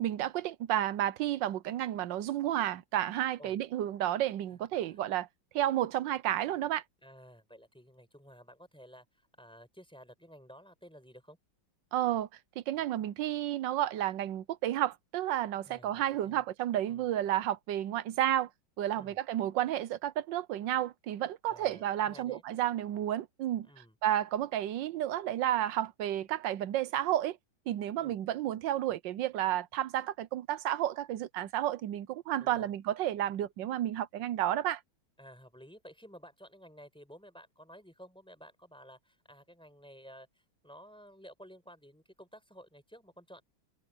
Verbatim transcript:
Mình đã quyết định và mà thi vào một cái ngành mà nó dung hòa cả hai cái Ồ. định hướng đó để mình có thể, gọi là, theo một trong hai cái luôn đó bạn. À, vậy là thi cái ngành Trung Hòa, bạn có thể là, à, chia sẻ được cái ngành đó là tên là gì được không? Ờ, thì cái ngành mà mình thi nó gọi là ngành quốc tế học, tức là nó sẽ có Ngành hai quốc hướng tế học học, ở trong đấy, ừm. vừa là học về ngoại giao, vừa là học về Ừm. các cái mối quan hệ giữa các đất nước với nhau, thì vẫn có thể À, vào cũng làm hay trong Bộ đấy. Ngoại giao nếu muốn. Ừm, Ừm. và có một cái nữa đấy là học về các cái vấn đề xã hội ấy, thì nếu mà Ừm. mình vẫn muốn theo đuổi cái việc là tham gia các cái công tác xã hội, các cái dự án xã hội thì mình cũng hoàn toàn là À. mình có thể làm được nếu mà mình học cái ngành đó đó bạn. À, hợp lý. Vậy khi mà bạn chọn cái ngành này thì bố mẹ bạn có nói gì không? Bố mẹ bạn có bảo là, à, cái ngành này, ờ, nó liệu có liên quan đến cái công tác xã hội ngày trước mà con chọn?